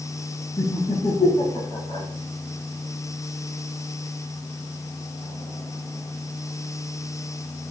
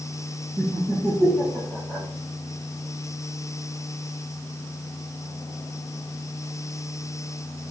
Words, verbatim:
(no speech)